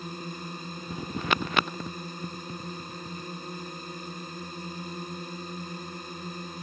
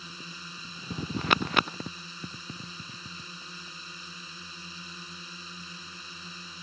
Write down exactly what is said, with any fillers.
(no speech)